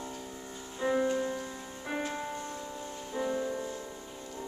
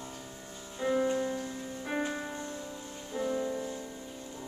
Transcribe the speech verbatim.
(no speech)